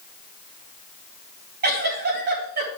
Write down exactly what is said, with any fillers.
(no speech)